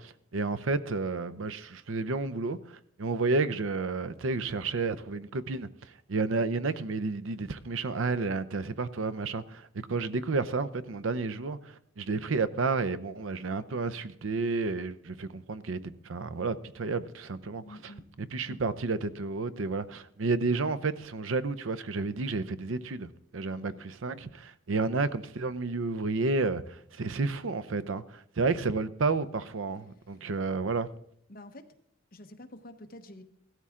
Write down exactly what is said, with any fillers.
Et en fait, euh, bah, je, je faisais bien mon boulot. Et on voyait que je, tu sais, que je cherchais à trouver une copine. Et il y en a, il y en a qui m'avaient dit, dit des trucs méchants. Ah, elle est intéressée par toi, machin. Et quand j'ai découvert ça, en fait, mon dernier jour, je l'ai pris à part et bon, bah, je l'ai un peu insulté. Et je lui ai fait comprendre qu'elle était, enfin, voilà, pitoyable, tout simplement. Et puis je suis parti la tête haute et voilà. Mais il y a des gens, en fait, qui sont jaloux, tu vois, parce que j'avais dit que j'avais fait des études. Là, j'ai un bac plus cinq. Et il y en a, comme c'était dans le milieu ouvrier, euh, c'est c'est fou, en fait, hein. C'est vrai que ça vole pas haut parfois, hein. Donc euh, voilà. Bah en fait, je sais pas pourquoi, peut-être j'ai